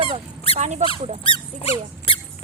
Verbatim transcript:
बघ पाणी बघ पुढं, इकडे या.